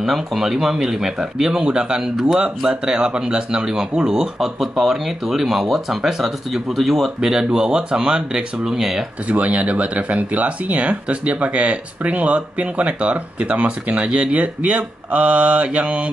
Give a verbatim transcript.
enam koma lima milimeter. Dia menggunakan dua baterai delapan belas enam lima puluh. Output powernya itu lima watt sampai seratus tujuh puluh tujuh watt. Beda dua watt sama drag sebelumnya ya. Terus di bawahnya ada baterai ventilasinya. Terus dia pakai spring load pin konektor. Kita masukin aja dia dia uh, yang